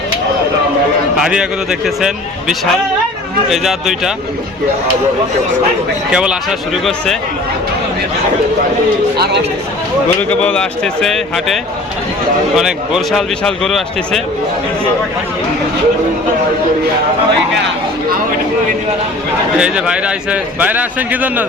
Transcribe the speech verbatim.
আরিয়াগুলো দেখতেছেন বিশাল, এই যে আর দুইটা কেবল আসা শুরু করছে, গরু কেবল আসতেছে হাটে, অনেক বিশাল বিশাল গরু আসতেছে। এই যে ভাইরা আইছে, ভাইরা আসছেন কি জন্য?